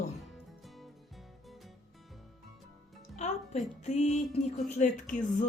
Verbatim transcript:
Апетитні котлетки з